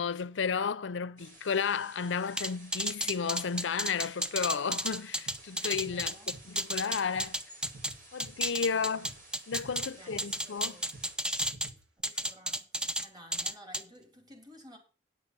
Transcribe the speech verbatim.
Cosa, però quando ero piccola andava tantissimo, Sant'Anna era proprio tutto il popolare. Oddio, da quanto tempo? Adesso avrà ad anni. Allora, i due- tutti e due sono